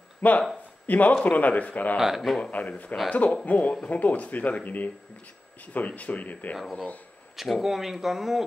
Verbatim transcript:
まあ今はコロナですからのあれですから、はい、ちょっともう本当落ち着いた時に人人入れて。なるほど。地区公民館の